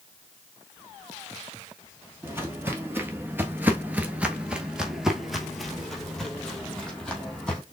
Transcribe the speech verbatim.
(no speech)